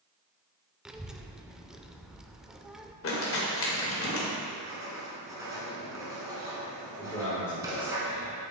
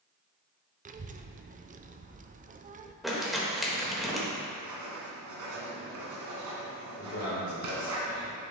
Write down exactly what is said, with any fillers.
It's what happens best.